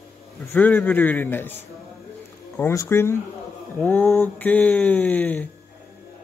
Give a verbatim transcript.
Very very very nice. Home screen. Okay.